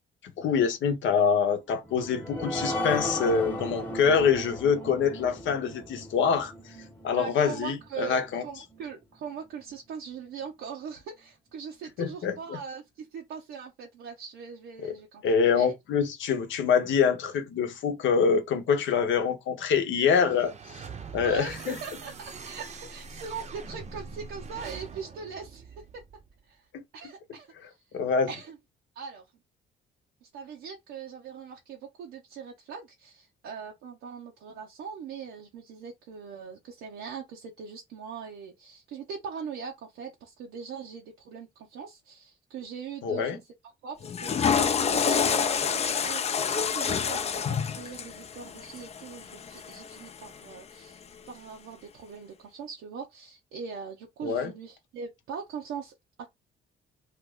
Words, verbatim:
Du coup, Yasmine, tu as posé beaucoup de suspense euh, dans mon cœur et je veux connaître la fin de cette histoire. Ah, Alors crois-moi vas-y, que, crois-moi raconte. que, crois-moi que le suspense, je le vis encore. Parce que je sais toujours pas euh, ce qui s'est passé en fait. Bref, je vais, je vais, je vais Et en continuer. plus, tu, tu m'as dit un truc de fou que, comme quoi tu l'avais rencontré hier. Euh, Ouais, tu lances des trucs comme ci, comme ça, et puis je te laisse. vas-y. Alors, je t'avais dit que j'avais remarqué beaucoup de petits red flags euh, pendant notre relation, mais euh, je me disais que, que c'est rien, que c'était juste moi et que j'étais paranoïaque en fait, parce que déjà j'ai des problèmes de confiance que j'ai eu de je ne Ouais, sais pas quoi, parce que j'ai toujours eu peur de accueillir les histoires de filles et tout, j'ai j'ai fini par, euh, par avoir des problèmes de confiance, tu vois, et euh, du coup je ouais. lui fais pas confiance